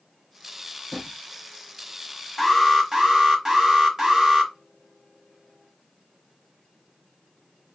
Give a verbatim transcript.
(no speech)